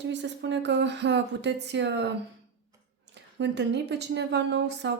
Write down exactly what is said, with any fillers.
Vi se spune că puteți întâlni pe cineva nou sau